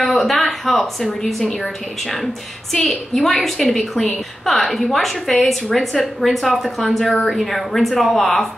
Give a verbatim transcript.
So that helps in reducing irritation. See, you want your skin to be clean, but if you wash your face, rinse it, rinse off the cleanser, you know, rinse it all off,